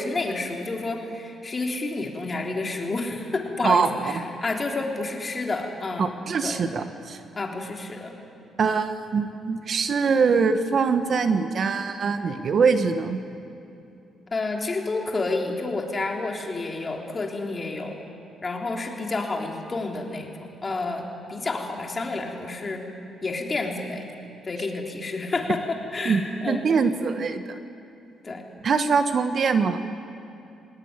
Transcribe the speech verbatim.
那个食物，就是说是一个虚拟的东西还是一个食物？不好意思、哦、啊，就是说不是吃的，嗯，哦、不是吃的啊，不是吃的。嗯，是放在你家哪个位置呢？呃，其实都可以，就我家卧室也有，客厅也有，然后是比较好移动的那种，呃，比较好吧，相对来说是也是电子类的，对，给你个提示。是电子类的，对。它需要充电吗？